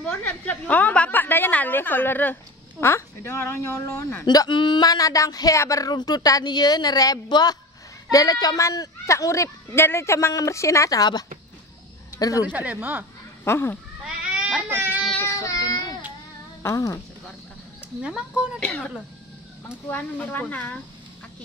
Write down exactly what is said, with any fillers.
Oh, bapak daya nalih kolor. Hah? Ada orang nyolonan. Ndak mana dang he beruntutan ye nereboh. Dele cuman cak ngurip, dele cuman ngebersihin ada apa? Runtut. Oh. Ah. Memang kono dengar lo. Mangkuan Nirwana.